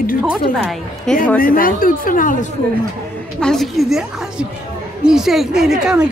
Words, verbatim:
Het hoort erbij. Ja, hoort erbij. Doet van alles voor me. Als ik, als ik niet zeg, nee, dan kan ik